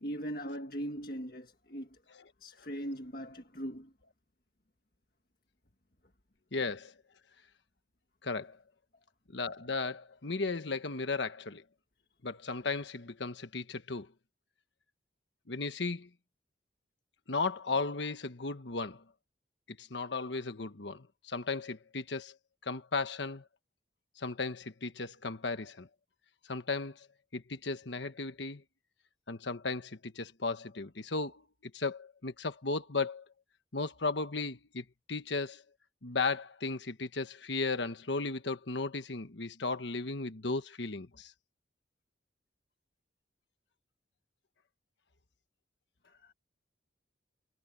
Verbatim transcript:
Even our dream changes. It's strange but true. Yes, correct. La- that media is like a mirror actually, but sometimes it becomes a teacher too. When you see, not always a good one. It's not always a good one. Sometimes it teaches compassion, sometimes it teaches comparison, sometimes it teaches negativity, and sometimes it teaches positivity. So it's a mix of both, but most probably it teaches bad things, it teaches fear, and slowly without noticing we start living with those feelings.